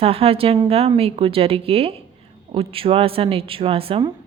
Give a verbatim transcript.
సహజంగా మీకు జరిగే ఉచ్ఛ్వాస నిశ్వాసం